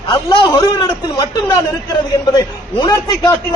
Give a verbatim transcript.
அல்லாஹ் ஒருவனிடத்தில் மட்டும்தான் இருக்கிறது என்பதை உணர்த்தி காட்டினார்.